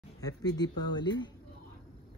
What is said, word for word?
Happy Deepavali.